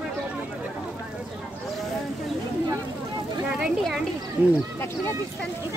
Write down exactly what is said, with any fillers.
రండి అండి లక్ష్మి గారు తీస్తాను.